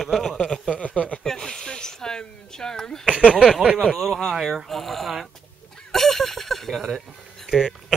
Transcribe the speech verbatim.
develop. I guess it's first time charm. Hold, hold him up a little higher. One more time. I got it. Okay.